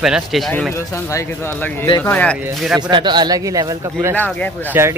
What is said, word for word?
पे ना स्टेशन में। रोशन भाई के तो अलग ही देखो यार, मेरा पूरा तो अलग ही लेवल का पूरा हो गया पूरा शर्ट